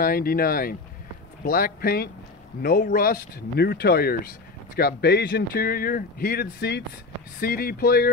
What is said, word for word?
ninety-nine. Black paint, no rust, new tires. It's got beige interior, heated seats, C D player.